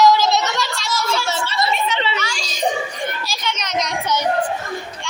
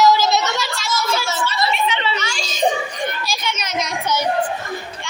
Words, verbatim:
Oder wir kommen zu